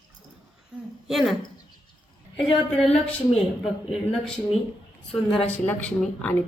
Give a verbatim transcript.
ये ना. ह्याच्यावरती लक्ष्मी आहे बघ, लक्ष्मी, सुंदर अशी लक्ष्मी आणि